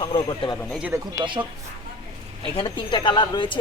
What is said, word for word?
সংগ্রহ করতে পারবেন। এই যে দেখুন দর্শক, এখানে তিনটা কালার রয়েছে।